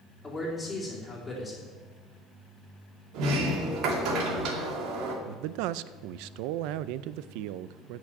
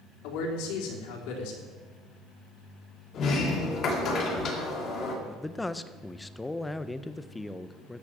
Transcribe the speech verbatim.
A word in season, how good is it? At the dusk, we stole out into the field where